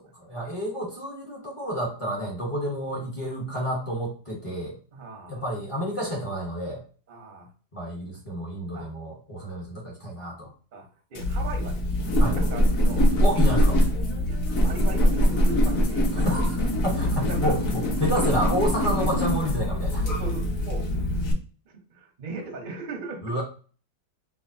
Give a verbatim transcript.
いや、英語通じるところだったらね、どこでも行けるかなと思ってて、やっぱりアメリカしか行ったことないので、あまあイギリスでもインドでもオーストラリアでもどっか行きたいなと。あでハワイはね、はい、お、いいじゃないですか。バリバリのもう下手すら大阪のおばちゃんも見てないかみたいな。もうねえって感じ。うわ。